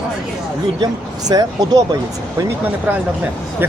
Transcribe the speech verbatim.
Людям все подобається. Пойміть мене правильно одне.